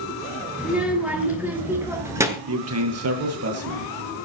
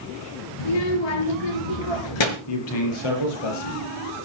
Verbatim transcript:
You obtain several specimens.